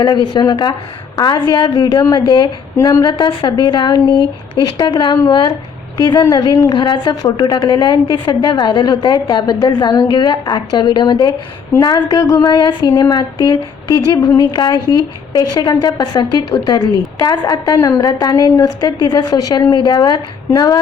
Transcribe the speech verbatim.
विसरू नका। आज या व्हिडिओमध्ये नम्रता सबीरावनी इंस्टाग्रामवर तिचं नवीन घराचा फोटो टाकलेला आहे आणि ते सध्या व्हायरल होत आहे, त्याबद्दल जाणून घेऊया आजच्या व्हिडिओमध्ये। नाच ग घुमा या सिनेमातील तिची भूमिका ही प्रेक्षकांच्या पसंतीत उतरली। त्याच आता नम्रताने नुसतेच तिचं सोशल मीडियावर नवं